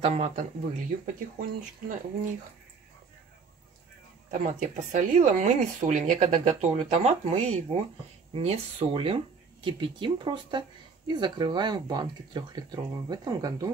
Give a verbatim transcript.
Томата вылью потихонечку в них. Томат я посолила, мы не солим. Я когда готовлю томат, мы его не солим. Кипятим просто и закрываем в банке трехлитровую. В этом году